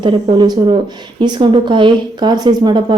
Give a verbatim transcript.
ತಾರೆ ಪೊಲೀಸರು. ಇಸ್ಕೊಂಡು ಕಾಯ್ ಕಾರ್ ಸೀಸ್ ಮಾಡಪ್ಪ